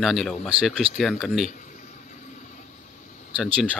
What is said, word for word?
นั่นนี่เรามาเซคริสเตียนกันนี่จันจินชา